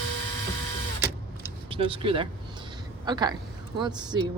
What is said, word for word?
There's no screw there. Okay, let's see.